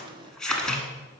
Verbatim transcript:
(no speech)